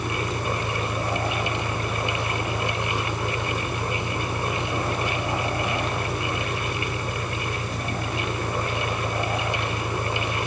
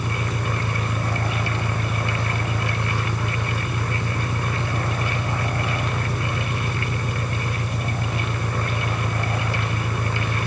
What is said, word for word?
(no speech)